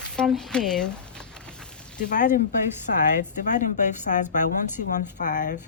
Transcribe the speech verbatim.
from here, dividing both sides, dividing both sides by one two one five,